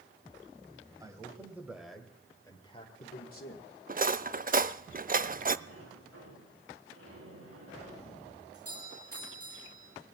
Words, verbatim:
I opened the bag and packed the boots in.